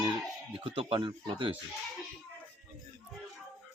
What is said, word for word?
বিশুদ্ধ পানীৰ ফলতে হৈছে।